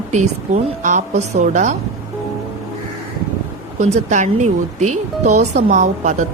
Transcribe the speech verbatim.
teaspoon ஆப்ப soda, கொஞ்சம் தண்ணி ஊற்றி தோசை மாவு பதத்தை